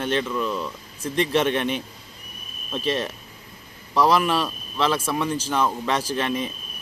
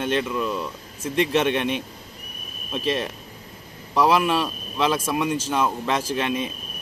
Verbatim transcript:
leader Siddique గారు కానీ, okay Pawan వాళ్ళకి సంబంధించిన ఒక బ్యాచ్ కానీ,